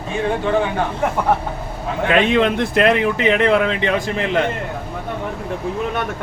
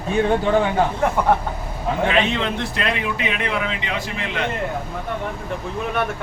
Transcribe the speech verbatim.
கை வந்து ஸ்டேரிங் விட்டு எடை வர வேண்டிய அவசியமே இல்லை.